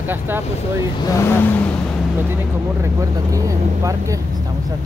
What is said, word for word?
Acá está, pues hoy nada más lo tienen como un recuerdo aquí en un parque. Estamos aquí.